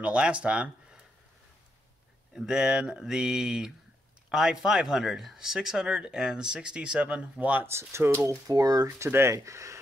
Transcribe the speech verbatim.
the last time. And then the i five hundred, six hundred sixty-seven watts total for today.